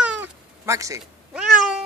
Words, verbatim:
Maxi.